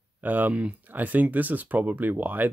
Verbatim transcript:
Um, I think this is probably why